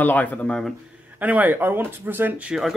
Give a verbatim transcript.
life at the moment. Anyway, I wanted to present you, I got